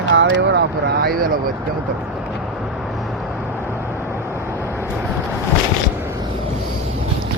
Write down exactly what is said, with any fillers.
ఆడేవారు ఆపరు ఆయుధాలు వచ్చి చెబుతారు.